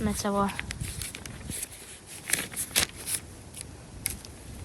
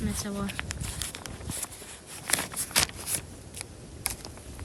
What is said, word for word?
Mecevor.